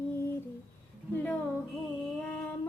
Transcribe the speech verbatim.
লহু